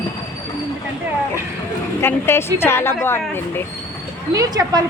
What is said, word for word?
Contest చాలా బాగుందండి. మీరు చెప్పాలి